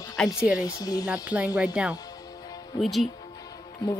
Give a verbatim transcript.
I'm seriously not playing right now. Luigi, come over.